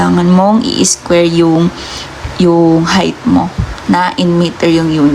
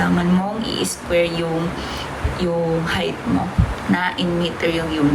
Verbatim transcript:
kailangan mong i-square yung yung height mo na in meter yung unit.